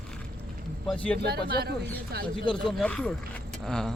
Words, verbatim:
પછી એટલે પછી પછી કરશો અમે અપલોડ. હા